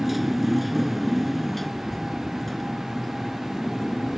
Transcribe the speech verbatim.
(no speech)